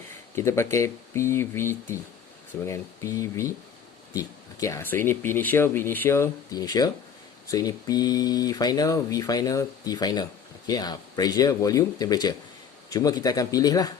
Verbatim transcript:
kita pakai P V T. So dengan P V T. Okay, so ini P initial, V initial, T initial. So ini P final, V final, T final. Okay, pressure, volume, temperature. Cuma kita akan pilih lah